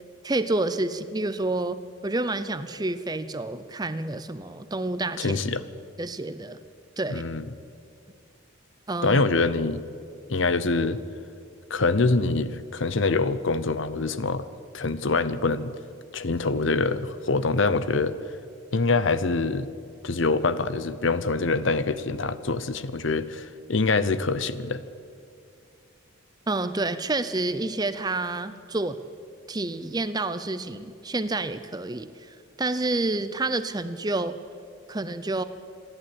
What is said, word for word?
可以做的事情，例如说，我就蛮想去非洲看那个什么动物大迁徙这些的，对，嗯，嗯对，因为我觉得你应该就是可能就是你可能现在有工作嘛，或者什么可能阻碍你不能全心投入这个活动，但是我觉得应该还是就是有办法，就是不用成为这个人，但也可以体验他做的事情，我觉得应该是可行的。嗯，对，确实一些他做。体验到的事情现在也可以，但是他的成就可能就